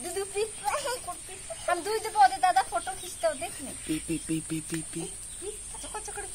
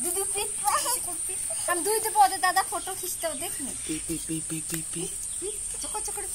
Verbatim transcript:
हम दूध पौधे दादा फोटो खींचते हो देखने।